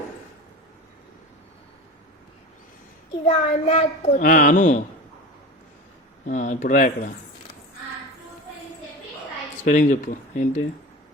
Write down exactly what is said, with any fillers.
అను ఇప్పుడు రా ఇక్కడ స్పెల్లింగ్ చెప్పు ఏంటి?